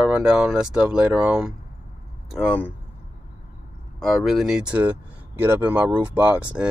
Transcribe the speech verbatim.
I'll run down on that stuff later on. Um, I really need to get up in my roof box and